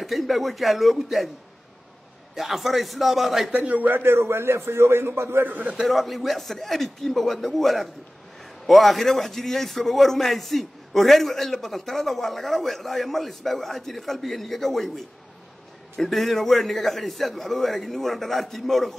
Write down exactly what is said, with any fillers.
كين بوجه لوجو دادي يا أفري سلا بعض أيتني ووردر ووالله في يومين وبعد ورد وحنا تراقلي ويحصل أبي تيم بودنا بو ولا أقدر وآخره وحجري يسوى بورو ما هيسين ورهري وعلى بدن ترى ده والله قالوا لا يملس بقى حاجري قلبي إني جا وي وي انتهينا وين نجا حريسات وحبوا ورجني ورا درارتي مورن